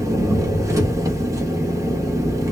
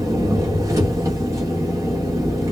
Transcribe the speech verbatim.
(no speech)